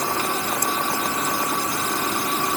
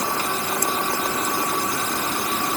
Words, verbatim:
(no speech)